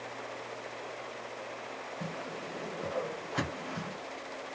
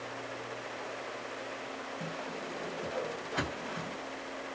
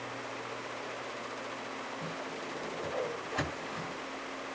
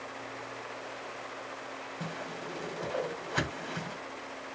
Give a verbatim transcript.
(no speech)